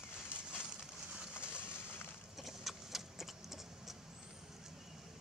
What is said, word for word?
(no speech)